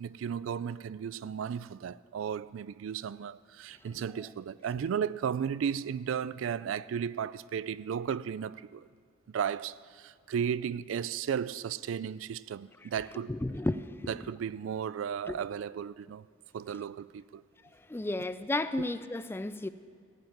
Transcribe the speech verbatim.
like you know government can give some money for that, or maybe give some uh, incentives for that. And you know like communities in turn can actively participate in local cleanup river drives, creating a self-sustaining system that could that could be more uh, available, you know, for the local people. Yes, that makes a sense.